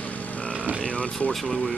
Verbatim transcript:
uh, you know, unfortunately, we,